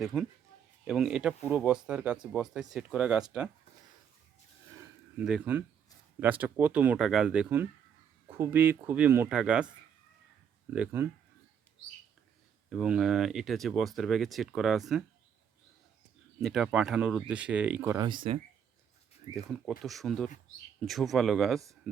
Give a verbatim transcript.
দেখুন। এবং এটা পুরো বস্তার কাছে বস্তায় সেট করা গাছটা দেখুন, গাছটা কত মোটা গাছ দেখুন, খুবই খুবই মোটা গাছ দেখুন। এবং এটা যে বস্তার ব্যাগে সেট করা আছে, এটা পাঠানোর উদ্দেশ্যে ই করা হয়েছে। দেখুন কত সুন্দর ঝোপালো গাছ।